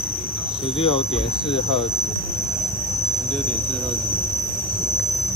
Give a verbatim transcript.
十六点四赫兹，十六点四赫兹。